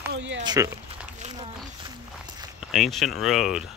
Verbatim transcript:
Oh, yeah. True. Ancient road.